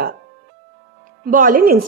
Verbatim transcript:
বলেন